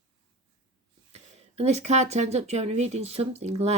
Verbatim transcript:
And this card turns up during a reading something like